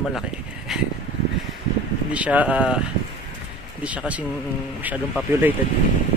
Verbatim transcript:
malaki. Hindi siya uh, hindi siya kasing masyadong populated.